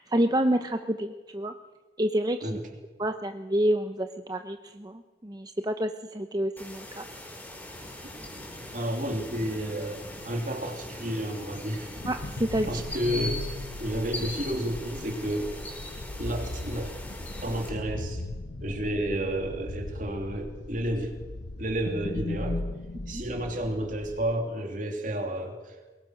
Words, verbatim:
Fallait pas me mettre à côté, tu vois? Et c'est vrai qu'une OK. fois c'est arrivé, on nous a séparés, tu vois? Mais je sais pas toi si ça a été aussi le même cas? Alors moi, j'étais, heu, un cas particulier, on va dire. Ah, c'est-à-dire? Parce que j'avais une philosophie, c'est que là là, ça m'intéresse, je vais, heu, être, heu, l'élève l'élève, heu, idéal. Si la matière ne m'intéresse pas, je vais faire, heu